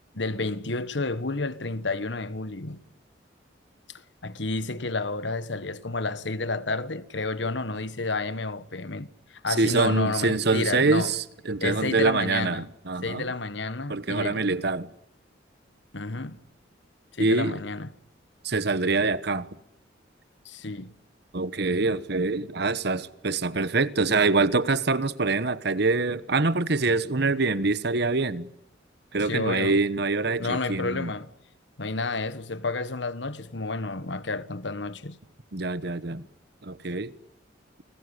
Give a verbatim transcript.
Del veintiocho de julio al treinta y uno de julio. Aquí dice que la hora de salida es como a las seis de la tarde, creo yo, no, no dice A M o P M. Ah, Sí, sí, no, no, son, no, sí, son mentiras, no. seis, entonces Es son seis de de la la mañana. mañana. Seis de Ajá. la mañana Porque es y hora el... militar. Ajá, seis de la Y mañana. se saldría de acá. Sí. Ok, ok. Ah, está, pues está perfecto. O sea, igual toca estarnos por ahí en la calle. Ah, no, porque si es un Airbnb estaría bien. Creo Sí, que no obvio. hay, no hay hora de No, no hay check-in. problema. No hay nada de eso. Usted paga eso en las noches, como bueno, va a quedar tantas noches. Ya, ya, ya. Ok.